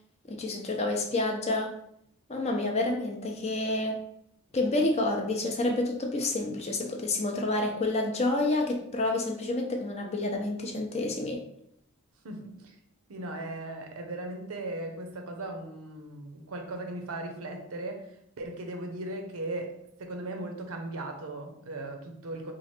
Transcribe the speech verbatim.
e ci si giocava in spiaggia. Mamma mia, veramente che, che bei ricordi, cioè sarebbe tutto più semplice se potessimo trovare quella gioia che provi semplicemente con una biglia da venti centesimi. Sì, no, è, è veramente questa cosa un- qualcosa che mi fa riflettere perché devo dire che secondo me è molto cambiato eh, tutto il